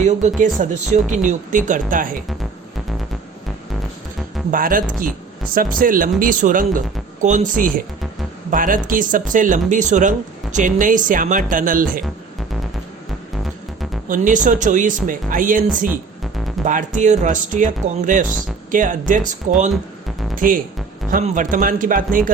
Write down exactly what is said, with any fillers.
आयोग के सदस्यों की नियुक्ति करता है। भारत की सबसे लंबी सुरंग कौन सी है? भारत की सबसे लंबी सुरंग चेन्नई श्यामा टनल है। उन्नीस सौ चौबीस में आई एन सी भारतीय राष्ट्रीय कांग्रेस के अध्यक्ष कौन थे? हम वर्तमान की बात नहीं कर